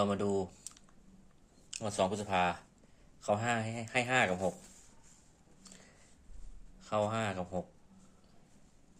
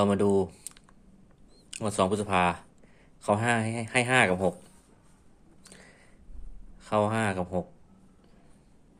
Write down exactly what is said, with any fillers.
เรามาดูวันสองพฤษภาเขาห้าให้ให้ห้ากับหกเข้าห้ากับหก